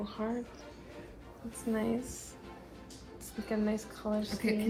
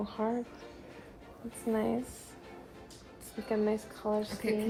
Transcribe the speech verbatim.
Heart. It's nice. It's like a nice color scheme. Okay.